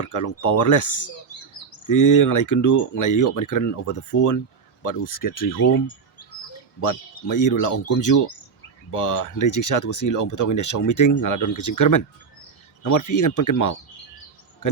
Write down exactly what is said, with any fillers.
perkalong powerless ti ngalai kendu ngalai yo panikren over the phone but us get re home but mairu la ong komju ba rejing sha tu sing la ong potong in the show meeting ngala don kejing kermen nomor fi ngan penken mau